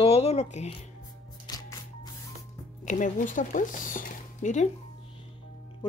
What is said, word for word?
todo lo que, que me gusta, pues, miren.